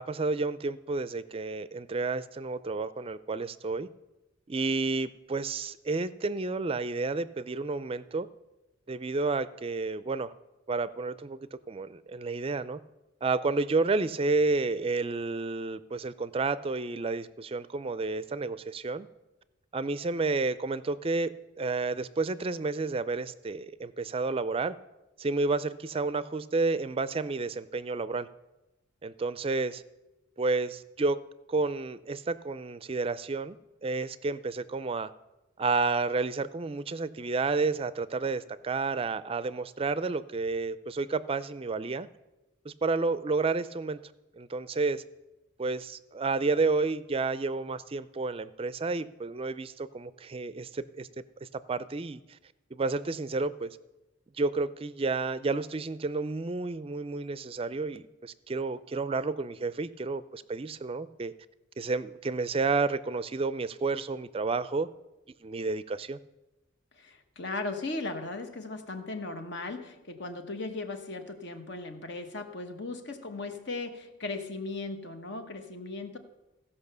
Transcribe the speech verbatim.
pasado ya un tiempo desde que entré a este nuevo trabajo en el cual estoy y pues he tenido la idea de pedir un aumento debido a que, bueno, para ponerte un poquito como en, en la idea, ¿no? Ah, cuando yo realicé el, pues el contrato y la discusión como de esta negociación, a mí se me comentó que eh, después de tres meses de haber este, empezado a laborar, sí me iba a hacer quizá un ajuste en base a mi desempeño laboral. Entonces, pues yo con esta consideración es que empecé como a, a realizar como muchas actividades, a tratar de destacar, a, a demostrar de lo que pues soy capaz y mi valía, pues para lo- lograr este aumento. Entonces, pues a día de hoy ya llevo más tiempo en la empresa y pues no he visto como que este, este, esta parte y, y para serte sincero, pues yo creo que ya, ya lo estoy sintiendo muy, muy, muy necesario y pues quiero, quiero hablarlo con mi jefe y quiero pues pedírselo, ¿no? Que, que, se- que me sea reconocido mi esfuerzo, mi trabajo y mi dedicación. Claro, sí, la verdad es que es bastante normal que cuando tú ya llevas cierto tiempo en la empresa, pues busques como este crecimiento, ¿no? Crecimiento